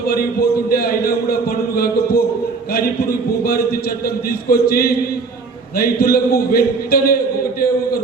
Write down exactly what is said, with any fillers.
వరిగిపోతుంటే అయినా కూడా పనులు కాకపో కానీ ఇప్పుడు భూభారతి చట్టం తీసుకొచ్చి రైతులకు వెంటనే ఒకటే ఒక